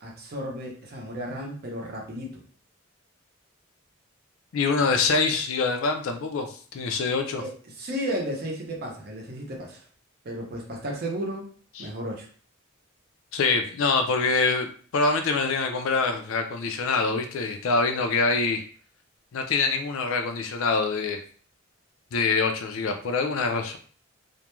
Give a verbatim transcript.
absorbe esa memoria RAM, pero rapidito. ¿Y uno de seis gigas de RAM tampoco? ¿Tiene que ser de ocho? Eh, sí, el de seis sí te pasa, el de seis sí te pasa. Pero pues para estar seguro, mejor ocho. Sí, no, porque probablemente me lo tenga que comprar reacondicionado, ¿viste? Y estaba viendo que hay... No tiene ninguno reacondicionado de, de ocho gigas, por alguna razón.